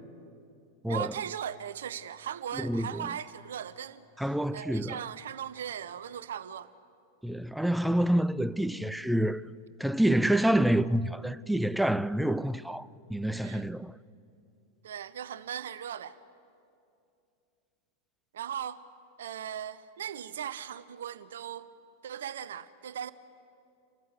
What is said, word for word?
然后太我热，呃，确实，韩国对对对，韩国还挺热的，跟韩国呃巨热。像山东之类的温度差不多。对，而且韩国他们那个地铁是，它地铁车厢里面有空调，但是地铁站里面没有空调，你能想象这种吗？对，就很闷很热呗。然后，呃，那你在韩国你都都待在哪儿？就待在